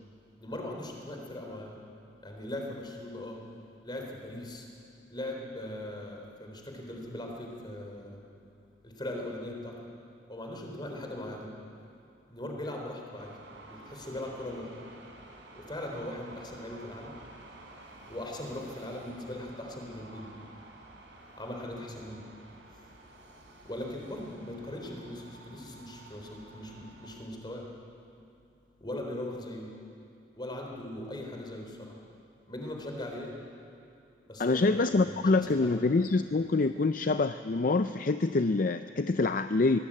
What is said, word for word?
نيمار ما عندوش انتماء للفرقه معاه، يعني لعب في برشلونه اه، لعب في باريس، لعب آه مش فاكر دلوقتي بيلعب فين في الفرقه الاولانيه بتاعته، هو ما عندوش انتماء لحاجه معينه. نيمار بيلعب براحته عادي، تحسه بيلعب كوره لوحده، وفعلا هو واحد من احسن لعيبه في العالم، واحسن مراقب في العالم بالنسبه لي، حتى احسن من روبينيو، عمل حاجات احسن منه. ولكن برضه ما يتقارنش بفينيسيوس، فينيسيوس مش مش مش في مستواه، ولا بيراوغ زيه، ولا عنده اي حاجه زيه الصراحه، مع اني انا بشجع عليه. بس انا شايف بس انا بقول لك ان فينيسيوس ممكن يكون شبه نيمار في حته ال- في حته العقليه.